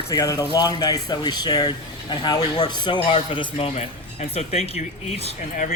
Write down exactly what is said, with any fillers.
together, the long nights that we shared, and how we worked so hard for this moment. And so thank you each and every